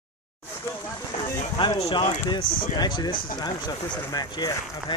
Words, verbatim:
I haven't shot this. Actually, this is I haven't shot this in a match yet. I've had